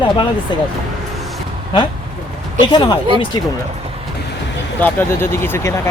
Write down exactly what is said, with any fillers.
বাংলাদেশ থেকে আসে। হ্যাঁ এখানে হয় এই মিষ্টি কুমড়া। তো আপনাদের যদি কিছু কেনা